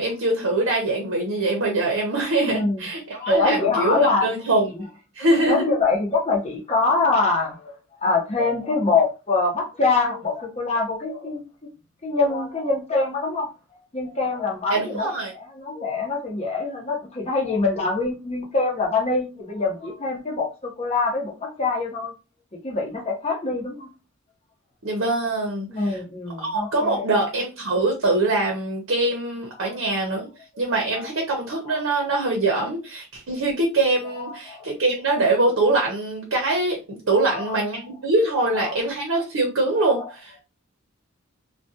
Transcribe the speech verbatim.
Em chưa thử đa dạng vị như vậy bao giờ, em mới Ừm, em thì mới đó làm chị kiểu hỏi là đơn thuần. nếu như vậy thì chắc là chị có à, à, thêm cái bột uh, matcha hoặc bột sô cô la vô cái cái cái, cái nhân cái nhân kem đó đúng không? Nhân kem làm Dạ bánh thì đúng nó rồi. sẽ nó sẽ nó sẽ dễ hơn. Nó thì thay vì mình làm nguyên nguyên kem là vani thì bây giờ mình chỉ thêm cái bột sô cô la với bột matcha vô thôi thì cái vị nó sẽ khác đi đúng không? Dạ vâng. Ừ, ừ, Có ok. một đợt em thử tự làm kem ở nhà nữa, nhưng mà em thấy cái công thức đó nó nó hơi dởm. Như cái kem cái kem đó để vô tủ lạnh, cái tủ lạnh mà ngăn dưới thôi là em thấy nó siêu cứng luôn.